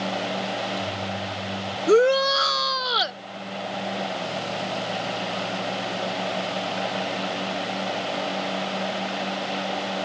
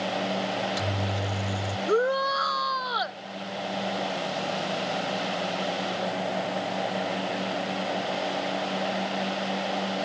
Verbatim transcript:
(no speech)